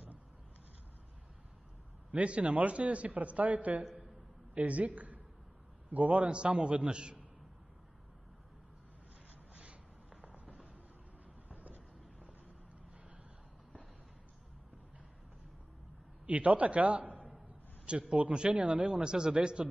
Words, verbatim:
Наистина, можете ли да си представите език, говорен само веднъж? И то така, че по отношение на него не се задействат